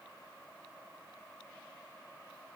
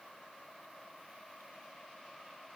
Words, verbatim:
(no speech)